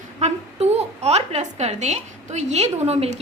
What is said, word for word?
हम टू और प्लस कर दें तो ये दोनों मिलके